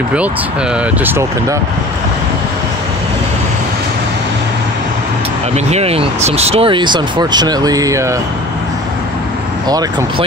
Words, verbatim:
built, uh, just opened up. I've been hearing some stories, unfortunately, uh, a lot of complaints